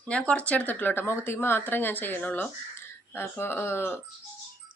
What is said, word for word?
ഞാൻ കുറച്ചെടുത്തിട്ടുള്ളൂ കേട്ടോ, മുഖത്തേക്ക് മാത്രമേ ഞാൻ ചെയ്യണുള്ളൂ. അപ്പോൾ